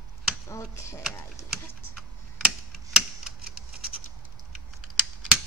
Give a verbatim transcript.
Okay, I do that.